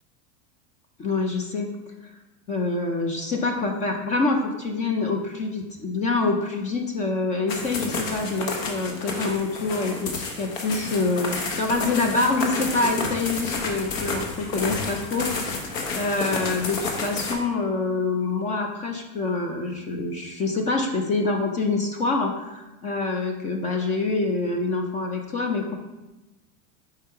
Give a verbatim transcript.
Ouais, je sais. Heu, je sais pas quoi faire. Vraiment, il faut que tu viennes au plus vite. Viens au plus vite, heu, essaye, je sais pas, de mettre, heu, peut-être un manteau avec une petite capuche, heu, te raser la barbe, je sais pas, essaye juste que qu'on te reconnaisse pas trop. Heu, de toute façon, heu, moi après je peux, heu, je je sais pas, je peux essayer d'inventer une histoire, heu, que, bah, j'ai eu, heu, une enfant avec toi, mais bon